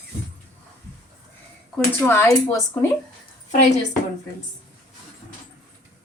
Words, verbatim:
కొంచెం ఆయిల్ పోసుకుని ఫ్రై చేసుకోండి ఫ్రెండ్స్.